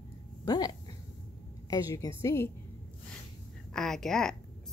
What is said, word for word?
But as you can see, I got